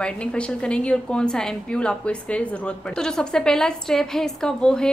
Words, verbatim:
Whitening facial करेंगी और कौन सा एम्प्यूल आपको इसके लिए जरूरत पड़े। तो जो सबसे पहला स्टेप है इसका वो है